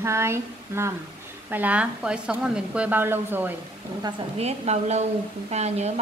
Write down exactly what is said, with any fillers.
hai, năm. Vậy là cô ấy sống ở miền quê bao lâu rồi? Chúng ta sẽ viết bao lâu, chúng ta nhớ